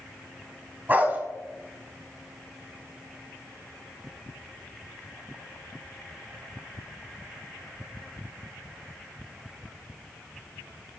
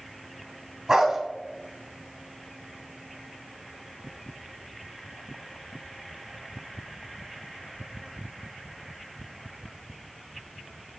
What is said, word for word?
(no speech)